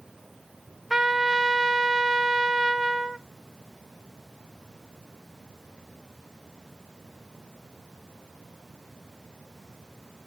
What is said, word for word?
(no speech)